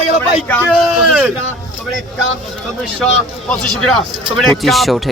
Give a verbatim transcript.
পঁচিশশো উঠে